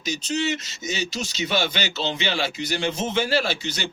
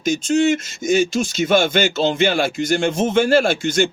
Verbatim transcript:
têtu et tout ce qui va avec, on vient l'accuser. Mais vous venez l'accuser